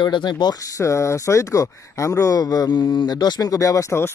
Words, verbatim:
एउटा चाहिँ बक्स सहितको हाम्रो डस्टबिनको व्यवस्था होस्